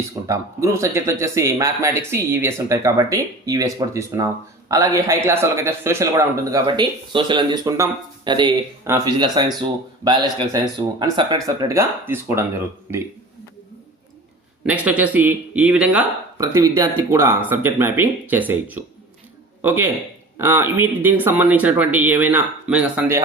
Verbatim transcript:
తీసుకుంటాం. Group subject వచ్చేసి mathematics, EVS ఉంటాయి కాబట్టి ఈవీఎస్ కూడా తీసుకున్నాం. అలాగే హై క్లాస్ వాళ్ళకైతే సోషల్ కూడా ఉంటుంది కాబట్టి సోషల్ అని తీసుకుంటాం. అది ఫిజికల్ సైన్స్, బయాలజికల్ సైన్స్ అని సపరేట్ సపరేట్గా తీసుకోవడం జరుగుతుంది. నెక్స్ట్ వచ్చేసి ఈ విధంగా ప్రతి విద్యార్థి కూడా సబ్జెక్ట్ మ్యాపింగ్ చేసేయచ్చు. ఓకే, ఇవి దీనికి సంబంధించినటువంటి ఏవైనా సందేహాలు